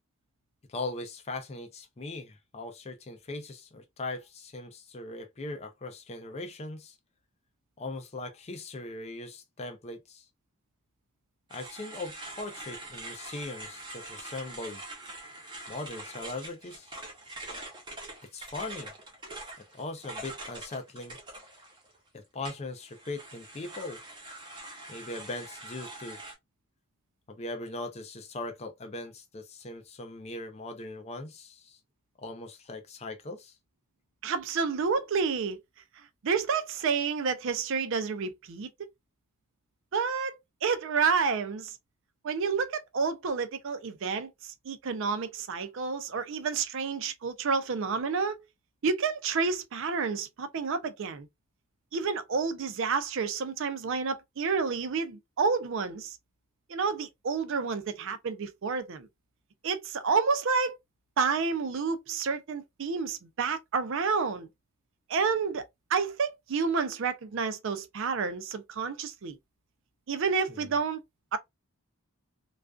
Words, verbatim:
It always fascinates me how certain faces or types seems to reappear across generations, almost like history reused templates. I've seen old portraits in museums that resembled modern celebrities. It's funny, but also a bit unsettling that patterns repeat in people, maybe events due to. Have you ever noticed historical events that seem to mirror modern ones, almost like cycles? Absolutely. There's that saying that history doesn't repeat, but it rhymes. When you look at old political events, economic cycles, or even strange cultural phenomena, you can trace patterns popping up again. Even old disasters sometimes line up eerily with old ones. You know, the older ones that happened before them. It's almost like time loops certain themes back around. And I think humans recognize those patterns subconsciously, even if we Hmm. don't